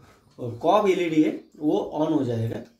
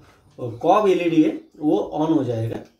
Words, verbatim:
Cob LED है वो on हो जाएगा।